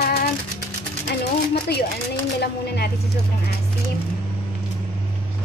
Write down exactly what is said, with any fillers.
Uh, ano, matuyuan na yung nilamunan natin sa sobrang asim.